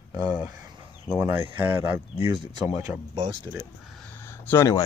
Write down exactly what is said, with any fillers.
Uh, the one I had, I've used it so much I busted it. So anyway,